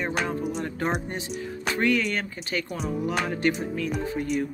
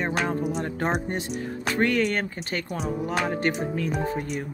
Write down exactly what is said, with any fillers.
around with a lot of darkness. three A M can take on a lot of different meaning for you.